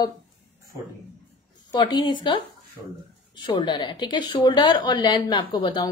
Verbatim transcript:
Fourteen fourteen इसका shoulder shoulder है, ठीक है। शोल्डर और लेंथ मैं आपको बताऊं